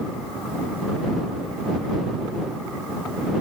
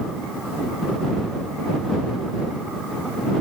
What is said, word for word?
(no speech)